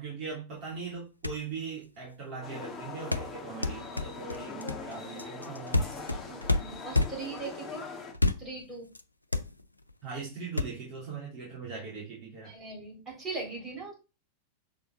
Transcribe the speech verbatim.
क्योंकि अब पता नहीं तो कोई भी एक्टर लाके रख देंगे और कॉमेडी स्त्री देखी थी स्त्री टू हाँ स्त्री टू देखी थी उसको मैंने थिएटर में जाके देखी थी खैर अच्छी लगी थी ना